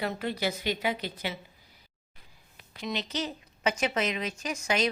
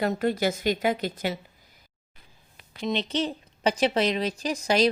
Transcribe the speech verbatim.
Welcome to Jasvitha kitchen. இன்றைக்கி பச்சை பயிர் வச்சு சைவ